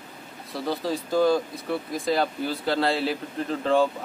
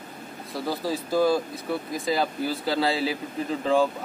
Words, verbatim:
सो so, दोस्तों इस तो इसको कैसे आप यूज़ करना है, लिक्विड टू ड्रॉप